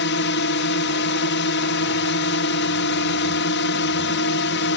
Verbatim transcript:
(no speech)